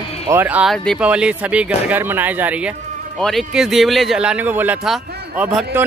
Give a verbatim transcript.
और आज दीपावली सभी घर घर मनाई जा रही है और इक्कीस दीवले जलाने को बोला था और भक्तों